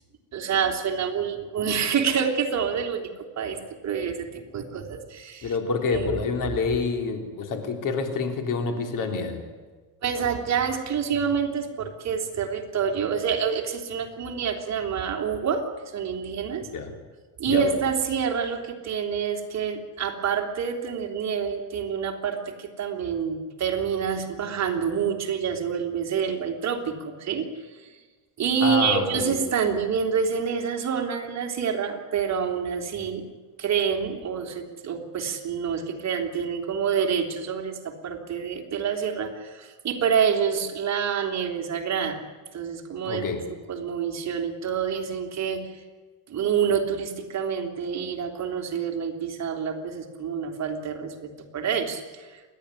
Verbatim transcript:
O sea, suena muy, muy- creo que somos el único país que prohíbe ese tipo de cosas. Pero ¿por qué? Porque hay Eh, una ley, o sea, ¿qué, qué restringe que uno pise la nieve? pues allá exclusivamente es porque es territorio, o sea, existe una comunidad que se llama Uwa, que son indígenas, Ya, y ya. esta sierra lo que tiene es que aparte de tener nieve, tiene una parte que también terminas bajando mucho y ya se vuelve selva y trópico, ¿sí? Y Ah, ok. ellos están viviendo es en esa zona de la sierra, pero aún así creen, o, se- o pues no es que crean, tienen como derecho sobre esta parte de, de la sierra, y para ellos la nieve es sagrada. Entonces, como Ok. desde su cosmovisión y todo, dicen que uno turísticamente ir a conocerla y pisarla, pues es como una falta de respeto para ellos.